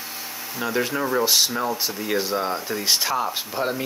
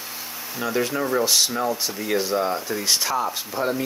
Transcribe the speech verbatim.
Now there's no real smell to these uh, to these tops, but I mean